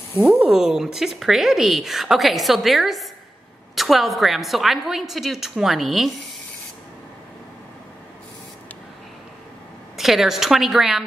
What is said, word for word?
Ooh, she's pretty. Okay, so there's twelve grams. So I'm going to do twenty. Okay, there's twenty grams.